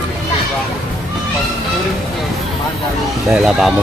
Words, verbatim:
Đây là vào một